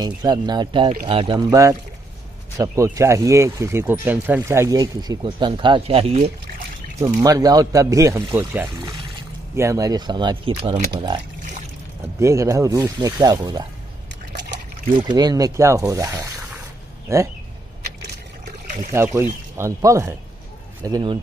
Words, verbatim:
सब नाटक आडंबर, सबको चाहिए, किसी को पेंशन चाहिए, किसी को तनख्वाह चाहिए, तो मर जाओ तब भी हमको चाहिए। यह हमारे समाज की परंपरा है। अब देख रहे हो रूस में क्या हो रहा है, यूक्रेन में क्या हो रहा है, है? क्या कोई अनपढ़ है, लेकिन उन